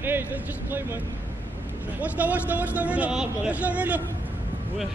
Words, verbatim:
Hey, just play, man. Watch that, watch that, watch that runner. No, watch that runner. Where?